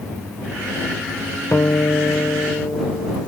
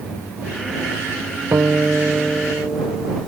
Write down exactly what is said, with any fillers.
(no speech)